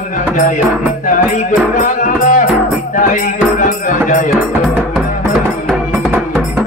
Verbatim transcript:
Jaya Nitai Gauranga, Nitai Gauranga Jaya.